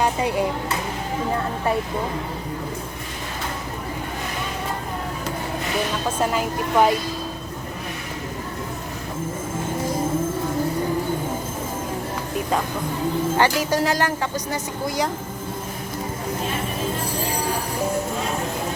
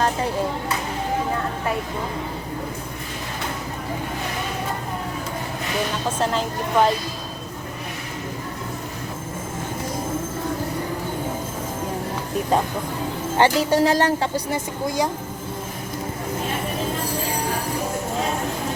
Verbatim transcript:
Tatay eh, inaantay ko. Doon ako sa ninety-five. Dito ako. Ah, dito na lang. Tapos na si kuya.